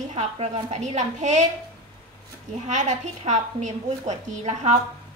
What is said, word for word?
học rồi còn phải đi làm thêm. Chị hai đã thích học, niềm vui của chị là học.